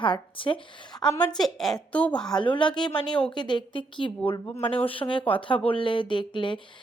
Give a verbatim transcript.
হাঁটছে, আমার যে এত ভালো লাগে মানে ওকে দেখতে কি বলবো, মানে ওর সঙ্গে কথা বললে দেখলে